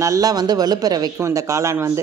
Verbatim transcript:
நல்லா வந்து வலுப்பெற வைக்கும் இந்த காளான் வந்து.